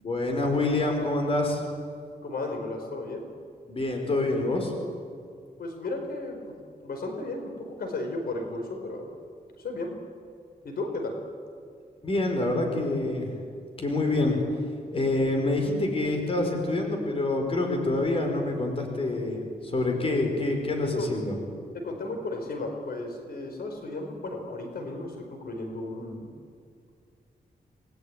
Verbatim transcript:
Buenas, William, ¿cómo andás? ¿Cómo va, Nicolás? ¿Todo bien? Bien, ¿todo bien, ¿y vos? Pues mira que bastante bien, un poco cansadillo por el curso, pero estoy bien. ¿Y tú, qué tal? Bien, la verdad que, que muy bien. Eh, me dijiste que estabas estudiando, pero creo que todavía no me contaste sobre qué, qué, qué andas haciendo. Te conté muy por encima, pues eh, estaba estudiando, bueno, ahorita mismo estoy concluyendo un,